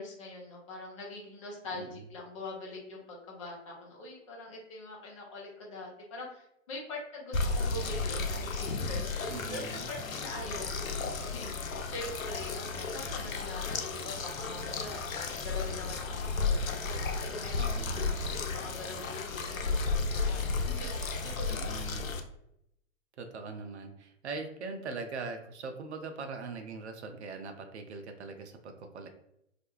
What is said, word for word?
ngayon 'no, parang nagiging nostalgic lang, bumabalik yung pagkabata ko na, "Uy, parang ito yung mga kinakulit ko dati." Parang may part na gusto kong gawin yun na maging person, pero may part din na ayoko, eh. Kasi siyempre ano, alam naman nila na, eh, 'di ba baka mamaya gano'n rin naman ako sa buhay ko, elementary, baka gano'n din yung magiging buhay ko. Hindi ko hindi ko naman Mm. Totoo naman. Ay, gano'n talaga. So, kumbaga parang ang naging rason kaya napatigil ka talaga sa pagko-collect